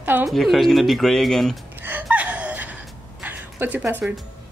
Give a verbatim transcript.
Oh. Your car's gonna be gray again. What's your password?